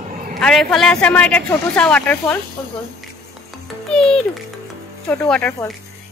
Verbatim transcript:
আর এফালে আছে আমার এটা ছোট সা ওয়াটারফল ছোট ওয়াটারফল